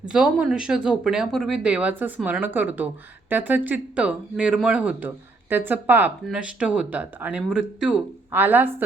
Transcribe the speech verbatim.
जो मनुष्य झोपण्यापूर्वी देवाचं स्मरण करतो त्याचं चित्त निर्मळ होतं, त्याचं पाप नष्ट होतात आणि मृत्यू आलाच